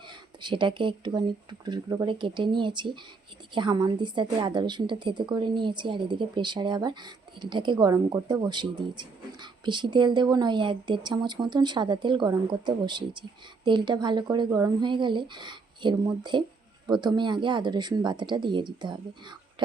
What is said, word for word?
তো সেটাকে একটুখানি টুকরো টুকরো করে কেটে নিয়েছি। এদিকে হামানদিস্তাতে আদা রসুনটা থেতে করে নিয়েছি, আর এদিকে প্রেসারে আবার তেলটাকে গরম করতে বসিয়ে দিয়েছি। বেশি তেল দেবো না, ওই এক দেড় চামচ মতন সাদা তেল গরম করতে বসিয়েছি। তেলটা ভালো করে গরম হয়ে গেলে এর মধ্যে প্রথমে আগে আদা রসুন বাটাটা দিয়ে দিতে হবে।